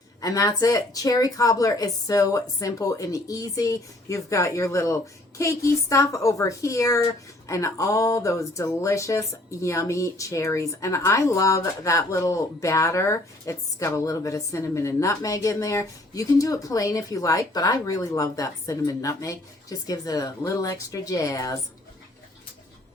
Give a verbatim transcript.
And that's it. Cherry cobbler is so simple and easy. You've got your little cakey stuff over here and all those delicious, yummy cherries. And I love that little batter. It's got a little bit of cinnamon and nutmeg in there. You can do it plain if you like, but I really love that cinnamon nutmeg. Just gives it a little extra jazz.